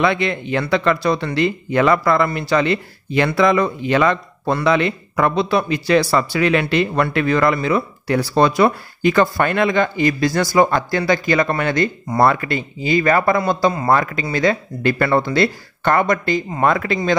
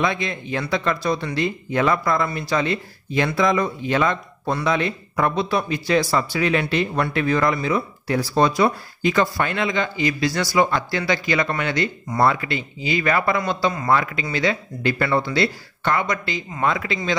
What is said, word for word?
అలాగే ఎంత ఖర్చు అవుతుంది, ఎలా ప్రారంభించాలి, యంత్రాలు ఎలా పొందాలి, ప్రభుత్వం ఇచ్చే సబ్సిడీలు ఏంటి వంటి వివరాలు మీరు తెలుసుకోవచ్చు. ఇక ఫైనల్గా ఈ బిజినెస్లో అత్యంత కీలకమైనది మార్కెటింగ్. ఈ వ్యాపారం మొత్తం మార్కెటింగ్ మీదే డిపెండ్ అవుతుంది. కాబట్టి మార్కెటింగ్ మీద